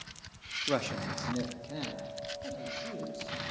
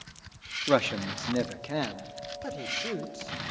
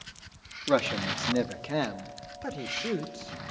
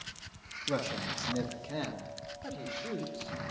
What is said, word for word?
Russians never can. But he shoots.